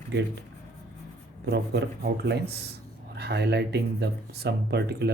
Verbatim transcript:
get proper outlines or highlighting the some particular